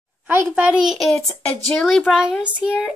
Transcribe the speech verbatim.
Hi everybody, it's Julie Briers here,